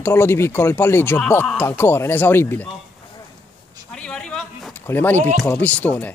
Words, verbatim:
Controllo di Piccolo, il palleggio, botta ancora, inesauribile. Con le mani Piccolo, pistone.